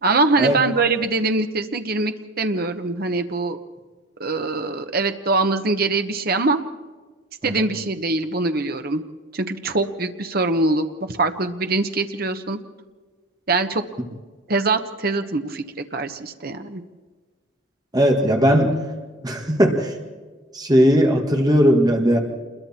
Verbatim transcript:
Ama hani ben Evet. böyle bir deneyimin içerisine girmek istemiyorum. Hani bu e, evet doğamızın gereği bir şey ama istediğim bir Aha. şey değil. Bunu biliyorum. Çünkü çok büyük bir sorumluluk. Farklı bir bilinç getiriyorsun. Yani çok tezat, tezatım bu fikre karşı işte yani. Evet ya ben şeyi hatırlıyorum yani